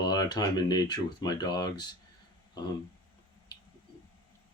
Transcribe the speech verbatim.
A lot of time in nature with my dogs. Um,